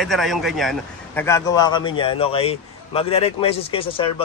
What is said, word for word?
Yung ganyan, nagagawa kami niyan, okay? Mag-direct message kayo sa Sir